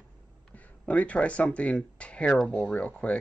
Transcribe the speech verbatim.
Let me try something terrible real quick.